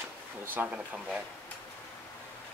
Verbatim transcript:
It's not going to come back.